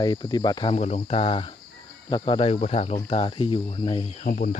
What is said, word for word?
ไปปฏิบัติธรรมกับหลวงตาแล้วก็ได้อุปถากหลวงตาที่อยู่ในข้างบน